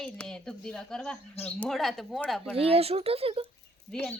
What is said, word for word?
ને ધૂપ દીવા કરવા મોડા તો મોડા પણ રીયા શૂટ છે કે રીયા